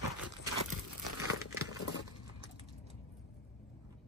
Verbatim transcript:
(no speech)